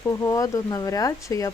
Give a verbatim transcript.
погоду навряд чи я